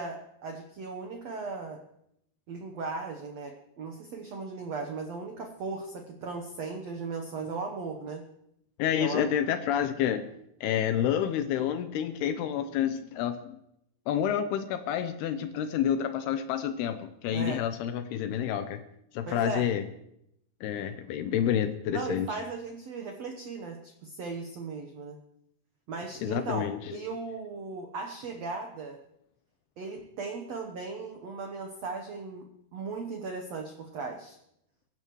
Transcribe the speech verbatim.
a de que a única linguagem, né? Não sei se eles chamam de linguagem, mas a única força que transcende as dimensões é o amor, né? É isso, é, Então, tem até a frase que é, é Love is the only thing capable of, trans, of- O amor é uma coisa capaz de tran- tipo, transcender, ultrapassar o espaço e o tempo, que aí ele é, relaciona com a física, é bem legal, cara. Essa pois frase é. é, é bem, bem bonita, Não, e faz interessante. a gente refletir, né? Tipo, se é isso mesmo, né? Mas então, Exatamente. e o A Chegada, ele tem também uma mensagem muito interessante por trás.